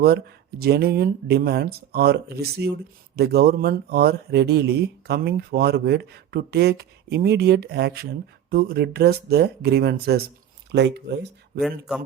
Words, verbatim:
Our genuine demands are received, the government are readily coming forward to take immediate action to redress the grievances. Likewise, when